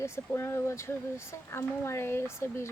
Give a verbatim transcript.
গেছে পনেরো বছর হয়েছে, আম্মু মারা গেছে বিশ